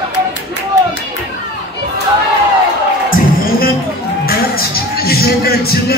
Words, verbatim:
Jogadinho